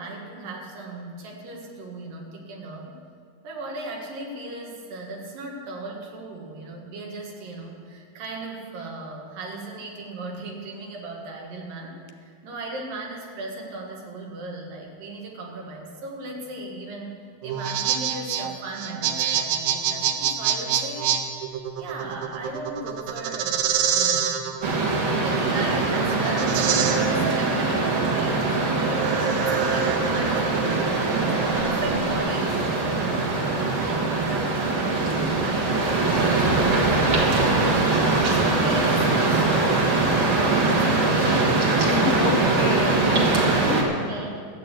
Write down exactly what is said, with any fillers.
like to have some checklist to you know tick and all. But what I actually feel is uh, that's not all true. You know, we are just you know kind of uh, hallucinating or daydreaming about the ideal man. No ideal man is present on this whole world. Like we need to compromise. So let's say even imagining this stuff fun might not be very interesting. So I would say, yeah, I would go for daydreaming.